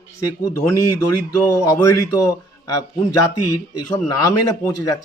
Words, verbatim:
সে কু ধনী দরিদ্র অবহেলিত কোন জাতির এইসব না মেনে পৌঁছে যাচ্ছে।